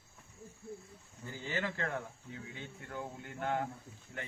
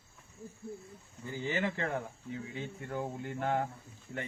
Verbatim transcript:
ಬೇರೆ ಏನೂ ಕೇಳಲ್ಲ. ನೀವು ಹಿಡಿತಿರೋ ಹುಲಿನ ಇಲ್ಲ